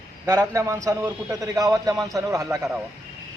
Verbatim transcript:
घरातल्या माणसांवर कुठेतरी गावातल्या माणसांवर हल्ला करावा.